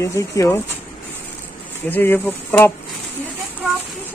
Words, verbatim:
यो चाहिँ के हो? यो चाहिँ यो क्रप